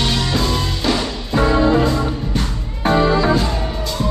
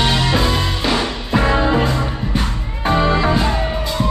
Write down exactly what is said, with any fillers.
(no speech)